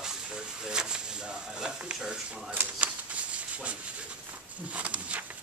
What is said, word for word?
church there, and uh, I left the church when I was twenty-three.